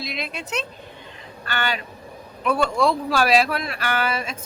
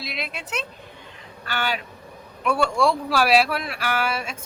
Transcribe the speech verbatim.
রেখেছি আর ও ও ঘুমাবে এখন।